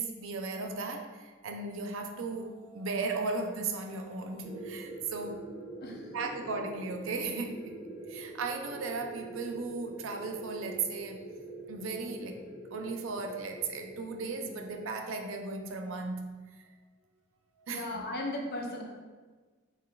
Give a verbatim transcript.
be aware of that, and you have to bear all of this on your own. So act accordingly, okay? I know there are people who travel for, let's say, very like only for, let's say, two days, but they pack like they're going for a month. Yeah, I am that person.